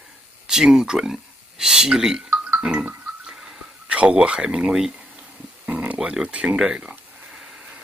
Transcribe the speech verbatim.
精准犀利，嗯，超过海明威，嗯，我就听这个。